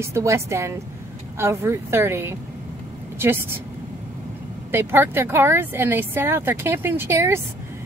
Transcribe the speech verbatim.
the west end of Route thirty. Just, they park their cars and they set out their camping chairs